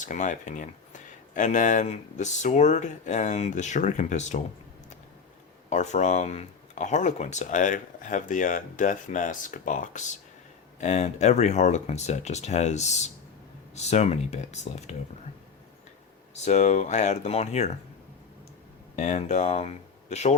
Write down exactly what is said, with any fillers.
in my opinion. And then the sword and the shuriken pistol are from a Harlequin set. I have the uh, Death Mask box, and every Harlequin set just has so many bits left over. So I added them on here. And um, the shoulder